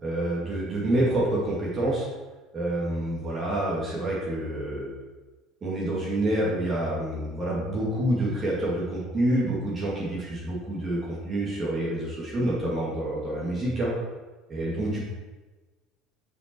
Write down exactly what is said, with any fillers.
heu, de de mes propres compétences. Hem, voilà, c'est vrai que on est dans une ère où il y a, mmh, voilà, beaucoup de créateurs de contenu, beaucoup de gens qui diffusent beaucoup de contenu sur les réseaux sociaux, notamment dans dans la musique, hein, et donc du